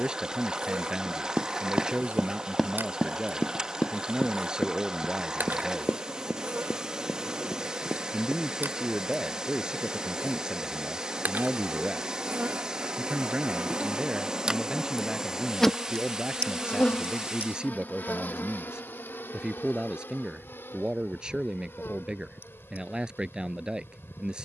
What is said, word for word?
wish to punish confounded, and they chose the mountain Tamas for judge, since no one is so old and wise as they. And being close to your bed, very sick with a complaint, said the Himla, and I'll do the rest. He turned round, and there, on the bench in the back of the room, the old blacksmith sat with a big A B C book open on his knees. If he pulled out his finger, the water would surely make the hole bigger, and at last break down the dike, and the